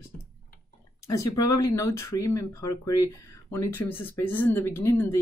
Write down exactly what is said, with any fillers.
As you probably know, trim in Power Query only trims the spaces in the beginning and the